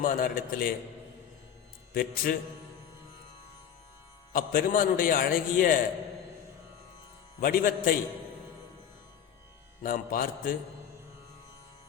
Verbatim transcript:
பெருமானாரிடத்திலே பெற்று அப்பெருமானுடைய அழகிய வடிவத்தை நாம் பார்த்து